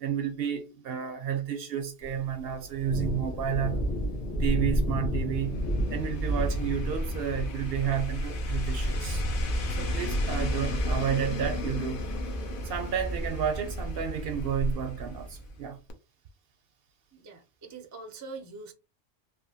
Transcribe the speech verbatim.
then will be uh, health issues came, and also using mobile or T V, smart T V. Then we'll be watching YouTube, so it will be happen to health issues. So please uh, don't avoid it that YouTube. Sometimes we can watch it, sometimes we can go with work and also. Yeah. Yeah, it is also used